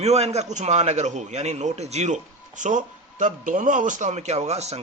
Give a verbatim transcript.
mu N का कुछ महानगर हो यानी नोट जीरो, सो तब दोनों अवस्थाओं में क्या होगा,